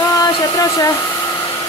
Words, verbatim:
Proszę, proszę.